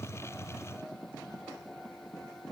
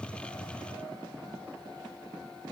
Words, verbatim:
(no speech)